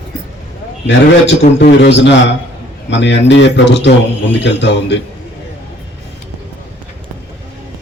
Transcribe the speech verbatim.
నెరవేర్చుకుంటూ ఈ రోజున మన ఎన్డీఏ ప్రభుత్వం ముందుకెళ్తా ఉంది.